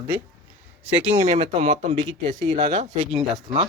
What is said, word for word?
Shaking నిమిత్తం మొత్తం బిగిచ్చేసి ఇలాగా షేకింగ్ చేస్తున్నా.